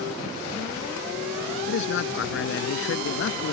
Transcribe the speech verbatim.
It is not quite right, and he could be left with